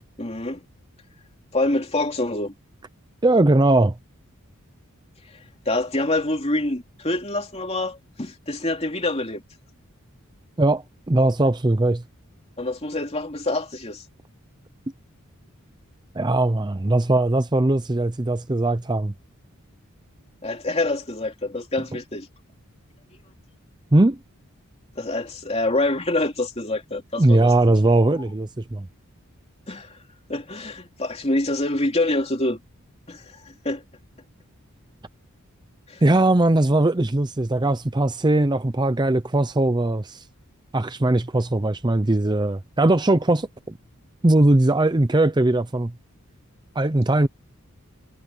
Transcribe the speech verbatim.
Mhm. Vor allem mit Fox und so. Ja, genau. Da, die haben halt Wolverine töten lassen, aber Disney hat den wiederbelebt. Ja, da hast du absolut recht. Und das muss er jetzt machen, bis er achtzig ist. Ja, Mann, das war, das war lustig, als sie das gesagt haben. Als er das gesagt hat, das ist ganz wichtig. Hm? Das, als äh, Ryan Reynolds das gesagt hat, das war Ja, das lustig. war auch wirklich lustig, Mann. Frag ich mir nicht, das irgendwie Johnny anzutun. Ja, Mann, das war wirklich lustig. Da gab es ein paar Szenen, auch ein paar geile Crossovers. Ach, ich meine nicht Crossover, ich meine diese. Ja, doch schon Crossover, wo so diese alten Charakter wieder von alten Teilen.